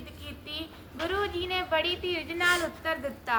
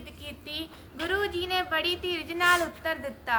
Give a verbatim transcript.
ਕੀਤੀ। ਗੁਰੂ ਜੀ ਨੇ ਬੜੀ ਧੀਰਜ ਨਾਲ ਉੱਤਰ ਦਿੱਤਾ।